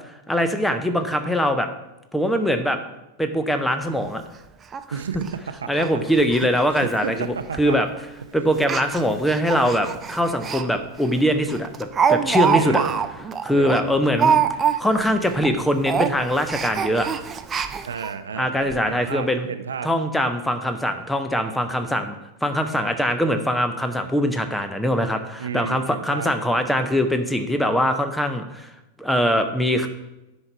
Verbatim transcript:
อะไรสักอย่างที่บังคับให้เราแบบผมว่ามันเหมือนแบบเป็นโปรแกรมล้างสมองอะอันนี้ผมคิดอย่างนี้เลยนะว่าการศึกษาคือแบบเป็นโปรแกรมล้างสมองเพื่อให้เราแบบเข้าสังคมแบบโอบีเดียนที่สุดอะแบบแบบเชื่องที่สุดอะคือแบบเออเหมือนค่อนข้างจะผลิตคนเน้นไปทางราชการเยอะการศึกษาไทยคือมันเป็นท่องจำฟังคำสั่งท่องจำฟังคำสั่งฟังคำสั่งอาจารย์ก็เหมือนฟังคำสั่งผู้บัญชาการนะนึกออกไหมครับแต่คำคำสั่งของอาจารย์คือเป็นสิ่งที่แบบว่าค่อนข้างเอ่อมี